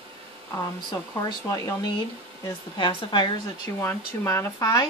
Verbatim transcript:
Um, so of course what you'll need is the pacifiers that you want to modify.